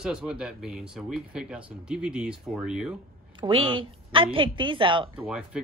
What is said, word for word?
That's what that means. So we picked out some D V Ds for you. We? Uh, I picked these out. The wife picked